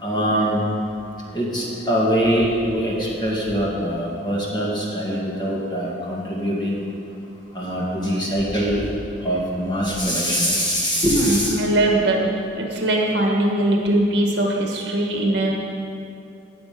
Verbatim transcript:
Um, it's a way to express your uh, personal style without uh, contributing uh, to the cycle of mass production. Hmm, I love that. It's like finding a little piece of history in a